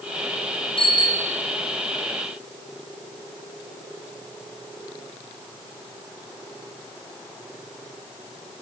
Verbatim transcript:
(no speech)